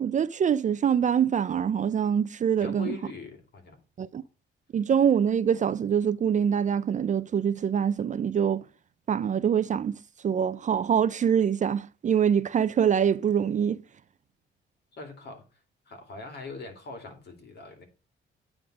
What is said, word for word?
我觉得确实上班反而好像吃比较的更好。规律，好像。你中午那一个小时就是固定，大家可能就出去吃饭什么，你就反而就会想说好好吃一下，因为你开车来也不容易。算是靠，好，好像还有点犒赏自己的那